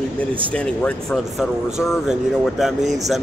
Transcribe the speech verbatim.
Admitted standing right in front of the Federal Reserve, and you know what that means? That